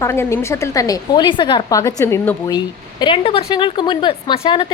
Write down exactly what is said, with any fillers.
പറഞ്ഞ നിമിഷത്തിൽ തന്നെ പോലീസുകാർ പകച്ചു നിന്നുപോയി. രണ്ടു വർഷങ്ങൾക്ക് മുൻപ് ശ്മശാനത്തിൽ